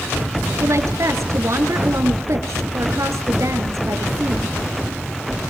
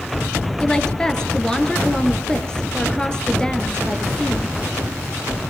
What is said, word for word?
He liked best to wander along the cliffs or across the dams by the sea.